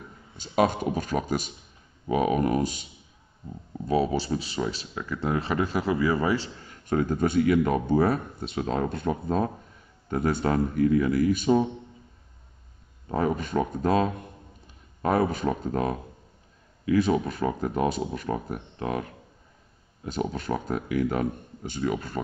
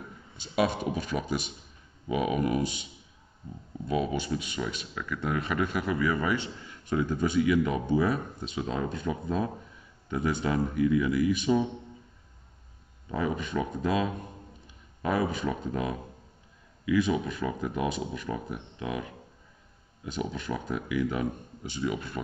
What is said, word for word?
is agt oppervlaktes waaraan ons waar ons moet swys. Ek het nou gaan dit gou weer wys. So dit was die een daarbo, dis vir daai oppervlakte daar. Dit is dan hierdie ene hierso. Daai oppervlakte daar. Daai oppervlakte daar. Hier is 'n oppervlakte, daar is 'n oppervlakte, daar is 'n oppervlakte en dan is dit die oppervlakte